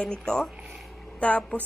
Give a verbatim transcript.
Ganito. Tapos,